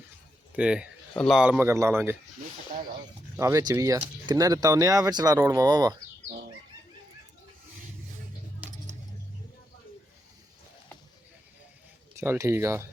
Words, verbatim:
ਤੇ ਲਾਲ ਮਗਰ ਲਾ ਲਾਂਗੇ ਆ ਵਿੱਚ ਵੀ ਆ ਕਿੰਨਾ ਦਿੱਤਾ ਉਹਨੇ ਆ ਵਿਚਲਾ ਰੋਣ ਵਾਵਾ ਵਾ ਚੱਲ ਠੀਕ ਆ।